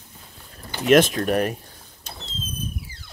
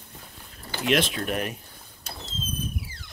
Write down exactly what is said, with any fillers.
yesterday.